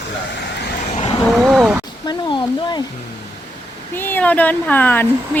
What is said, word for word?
โอ้มันหอมด้วยนี่เราเดินผ่าน